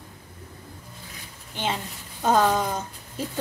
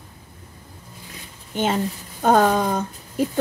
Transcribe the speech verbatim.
Ayan. Uh, ito